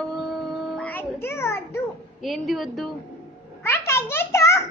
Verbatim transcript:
ఏంది వద్దు?